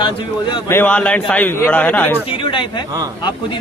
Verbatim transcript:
नहीं वहाँ land size बड़ा है ना, स्टीरियो टाइप है। आप खुद